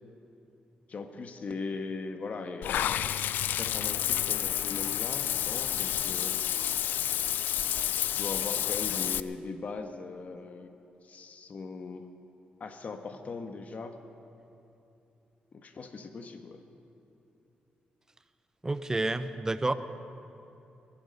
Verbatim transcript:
Qui en plus est voilà, est très formatrice dans dans ce domaine-là, je pense, donc heu tu dois avoir quand même des des bases, heu, qui sont assez importantes déjà. Donc je pense que c'est possible, ouais. OK, d'accord.